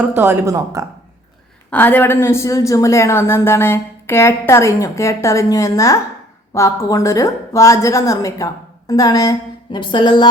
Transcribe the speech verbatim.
തോലിബ് നോക്കാം. ആദ്യം ഇവിടെ നുസ്യുൽ ജുമുലയാണ് വന്നത്. എന്താണ്? കേട്ടറിഞ്ഞു. കേട്ടറിഞ്ഞു എന്ന വാക്കുകൊണ്ടൊരു വാചകം നിർമ്മിക്കാം. എന്താണ്? നബി സല്ലല്ലാഹു